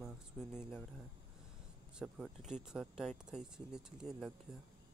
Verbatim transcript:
Mask भी नहीं लग रहा है। सब डिलीट थोड़ा टाइट था इसीलिए, चलिए लग गया।